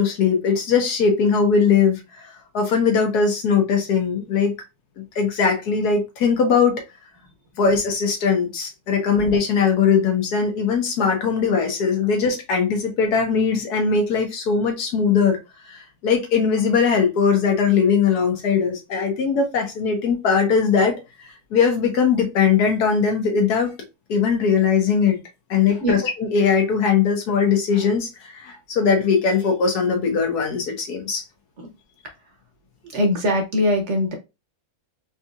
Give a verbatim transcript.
sleep. It's just shaping how we live, often without us noticing. Like, exactly, like, think about voice assistants, recommendation algorithms, and even smart home devices. They just anticipate our needs and make life so much smoother, like invisible helpers that are living alongside us. I think the fascinating part is that we have become dependent on them without even realizing it, and like Yeah. trusting A I to handle small decisions so that we can focus on the bigger ones, it seems. Exactly, I can